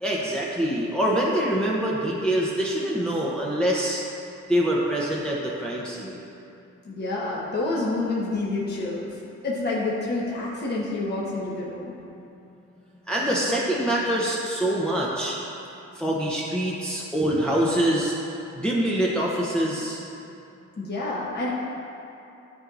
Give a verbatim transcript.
Exactly. Or when they remember details they shouldn't know unless they were present at the crime scene. Yeah, those moments give you chills. It's like the truth accidentally walks into the room. And the setting matters so much. Foggy streets, old houses, dimly lit offices. Yeah, and